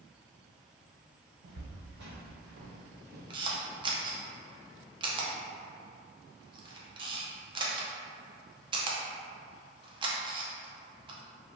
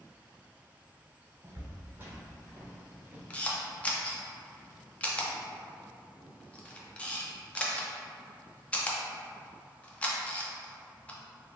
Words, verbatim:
(no speech)